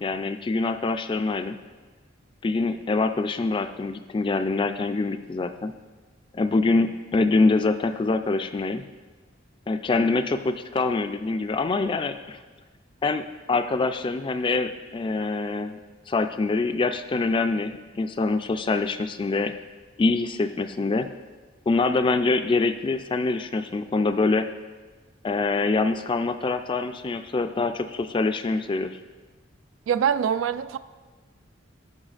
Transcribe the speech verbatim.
Yani ben iki gün arkadaşlarımlaydım. Bir gün ev arkadaşımı bıraktım. Gittim geldim derken gün bitti zaten. E, bugün ve dün de zaten kız arkadaşımlayım. Yani kendime çok vakit kalmıyor dediğin gibi. Ama yani hem arkadaşların hem de ev e, sakinleri gerçekten önemli. İnsanın sosyalleşmesinde, iyi hissetmesinde. Bunlar da bence gerekli. Sen ne düşünüyorsun bu konuda böyle e, yalnız kalma taraftar mısın yoksa daha çok sosyalleşmeyi mi seviyorsun? Ya ben normalde tam